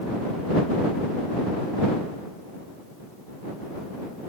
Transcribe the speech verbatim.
(no speech)